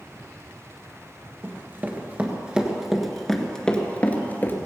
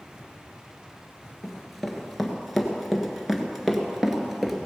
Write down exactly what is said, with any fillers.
(no speech)